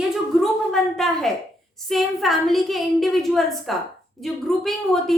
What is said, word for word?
ये जो ग्रुप बनता है सेम फैमिली के इंडिविजुअल्स का, जो ग्रुपिंग होती